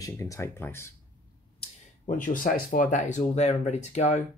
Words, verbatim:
can take place. Once you're satisfied that is all there and ready to go,